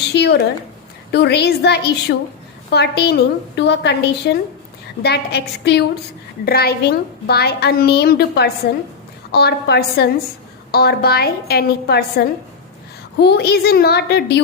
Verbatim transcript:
insurer to raise the issue pertaining to a condition that excludes driving by a named person or persons or by any person who is not due